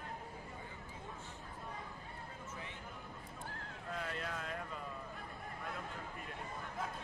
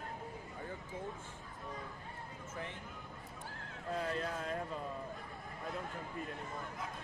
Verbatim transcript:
Are you a coach or train? Uh, yeah, I have a. I don't compete anymore.